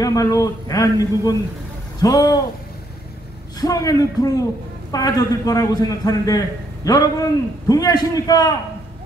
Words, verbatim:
그야말로 대한민국은 저 수렁의 늪으로 빠져들 거라고 생각하는데 여러분 동의하십니까?